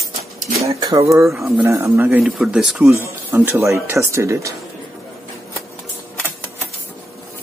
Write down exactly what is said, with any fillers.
back cover. I'm gonna I'm not going to put the screws until I tested it.